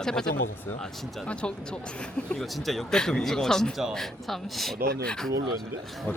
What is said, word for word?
제발 어떤 제발. 거 샀어요? 아 진짜. 아 저 저. 이거 진짜 역대급 이거 잠, 진짜. 잠시. 어, 나는 그걸로 했는데. 어,